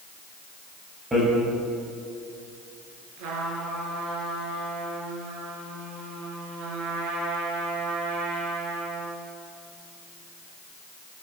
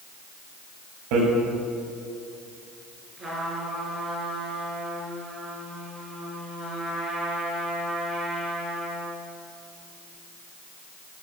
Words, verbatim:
(no speech)